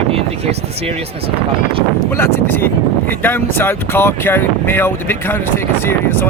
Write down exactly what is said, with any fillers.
indicates the seriousness of the college. Well, that's it. You see, down south, Cork, Kerry, Mayo, the big colleges take it serious. So